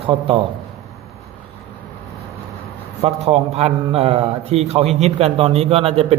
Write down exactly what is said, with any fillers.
ข้อต่อฟักทองพันธุ์ที่เขาฮิตๆกันตอนนี้ก็น่าจะเป็น